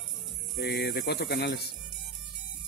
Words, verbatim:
eh, de cuatro canales.